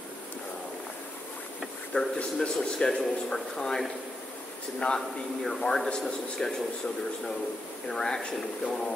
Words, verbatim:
Their dismissal schedules are timed to not be near our dismissal schedules, so there's no interaction going on